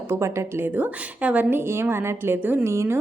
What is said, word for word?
తప్పు పట్టట్లేదు, ఎవరిని ఏం అనట్లేదు. నేను